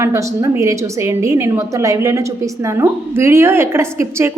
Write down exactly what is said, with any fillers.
అంటే వస్తుందో మీరే చూసేయండి. నేను మొత్తం లైవ్లోనే చూపిస్తున్నాను. వీడియో ఎక్కడ స్కిప్ చేయకుండా